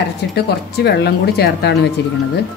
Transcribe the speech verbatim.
അരച്ചിട്ട് കുറച്ച് വെള്ളം കൂടി ചേർത്താണ് വെച്ചിരിക്കുന്നത്.